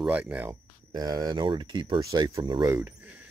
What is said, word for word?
right now uh, in order to keep her safe from the road.